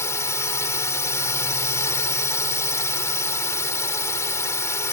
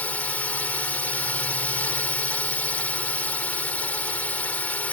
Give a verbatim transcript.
(no speech)